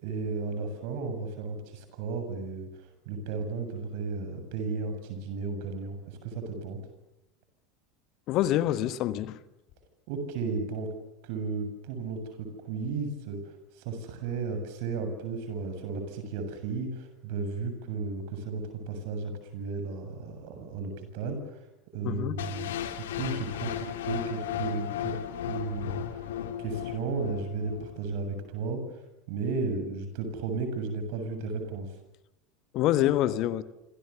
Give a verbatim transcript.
Et à la fin, on va faire un petit score et le perdant devrait euh, payer un petit dîner au gagnant. Est-ce que ça te tente? Vas-y, vas-y, samedi. Ok, donc euh, pour notre quiz, ça serait axé un peu sur, la- sur la psychiatrie, ben, vu que, que c'est notre passage actuel à, à- à l'hôpital. Euh, Mhm. du coup, j'ai concocté quelques, quelques questions et je vais les partager avec toi, mais euh, je te promets que je n'ai pas vu tes réponses. Vas-y, vas-y, vas-y.